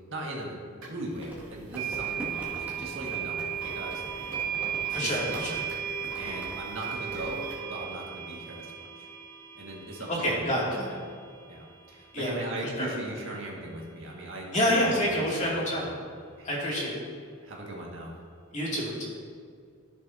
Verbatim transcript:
那 A 呢？物理没有，那是上面。Just so you know, hey guys. For sure, for sure. And I'm not gonna go, but I'm not gonna be here as much. And then it's up. Okay, got it. Yeah. But yeah, I mean, I appreciate you sharing everything with me. I mean, I. Yeah, yeah. Thank you. We'll spend no time. I appreciate it. Have a good one now. You too.